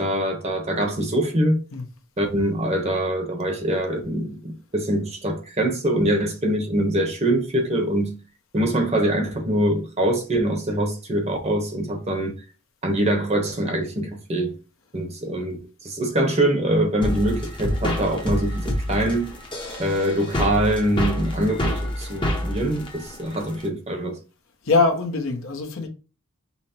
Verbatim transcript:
da, da, da gab es nicht so viel. Ähm, da, da war ich eher ein bisschen Stadtgrenze und jetzt bin ich in einem sehr schönen Viertel und hier muss man quasi einfach nur rausgehen aus der Haustür raus und hat dann an jeder Kreuzung eigentlich einen Café. Und ähm, das ist ganz schön, äh, wenn man die Möglichkeit hat, da auch mal so diese kleinen äh, lokalen Angebote zu probieren. Das hat auf jeden Fall was. Ja, unbedingt. Also finde ich